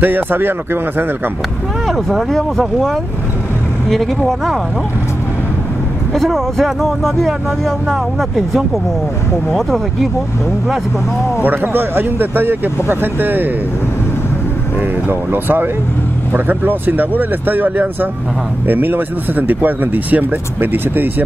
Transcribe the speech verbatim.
¿Ustedes ya sabían lo que iban a hacer en el campo? Claro, salíamos a jugar y el equipo ganaba, ¿no? Eso no, o sea, no, no había, no había una, una tensión como, como otros equipos, un clásico, no. Por ejemplo, hay un detalle que poca gente eh, lo, lo sabe. Por ejemplo, se inaugura el Estadio Alianza. Ajá. En mil novecientos setenta y cuatro, en diciembre, veintisiete de diciembre.